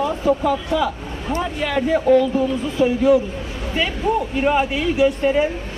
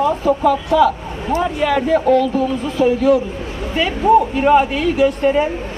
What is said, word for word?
Sokakta her yerde olduğumuzu söylüyoruz ve bu iradeyi gösteren